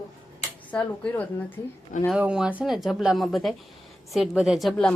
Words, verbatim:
ચાલુ કર્યો જ નથી. અને હવે હું આ છે ને જબલામાં બધા સેટ બધા જબલામાં